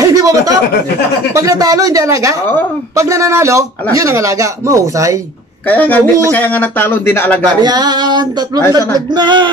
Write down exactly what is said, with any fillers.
Hindi mo ba ito? Pag natalo, hindi alaga? Oo. Pag nananalo, alaga. Yun ang alaga. Mahusay. Kaya nga, kaya nga natalo, hindi na alaga. Ayan, tatlong naglag na.